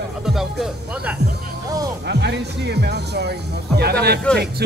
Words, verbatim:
I thought that was good. What was that? Oh. I, I didn't see it, man. I'm sorry. I'm sorry. Yeah, I'm gonna have to take two.